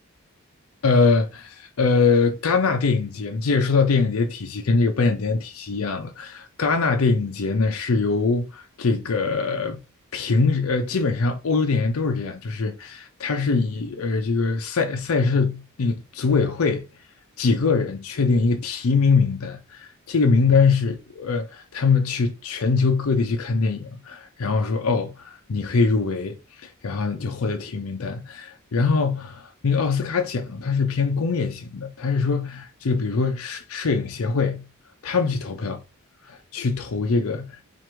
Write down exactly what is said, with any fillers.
呃呃，戛纳电影节，接着说到电影节体系，跟这个颁奖典礼体系一样的。戛纳电影节呢是由这个评呃，基本上欧洲电影都是这样，就是它是以呃这个赛赛事那个组委会几个人确定一个提名名单，这个名单是呃他们去全球各地去看电影，然后说哦你可以入围，然后你就获得提名名单。然后那个奥斯卡奖它是偏工业型的，它是说这个比如说摄摄影协会，他们去投票，去投这个